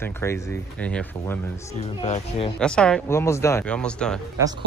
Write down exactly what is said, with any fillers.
Nothing crazy in here for women's. Even back here. That's all right. We're almost done. We're almost done. That's cool.